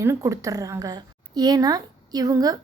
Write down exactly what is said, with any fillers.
கொடுத்துட்றாங்க. ஏன்னா இவங்க